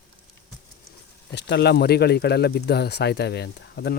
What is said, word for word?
ಎಷ್ಟೆಲ್ಲ ಮರಿಗಳು ಈ ಕಡೆ ಎಲ್ಲ ಬಿದ್ದು ಸಾಯ್ತವೆ ಅಂತ ಅದನ್ನು